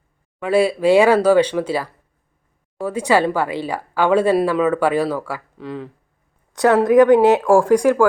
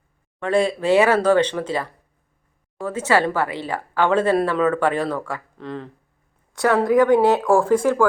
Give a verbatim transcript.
അവൾ വേറെ എന്തോ വിഷമത്തിലാ. ചോദിച്ചാലും പറയില്ല. അവൾ തന്നെ നമ്മളോട് പറയുമോ നോക്കാം. ചന്ദ്രിക പിന്നെ ഓഫീസിൽ പോയി